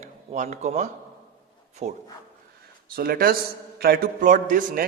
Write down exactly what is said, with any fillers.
one comma four. So let us try to plot this next.